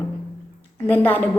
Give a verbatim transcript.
നിൻ്റെ അനുഭവം